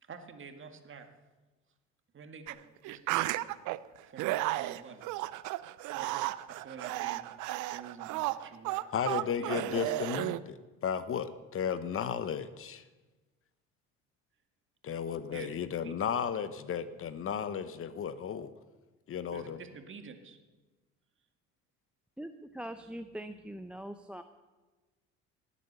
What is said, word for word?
After they lost that, when they get how did they get disconnected? By what? Their knowledge. There was the, the knowledge that the knowledge that what? Oh, you know the disobedience. Just because you think you know something.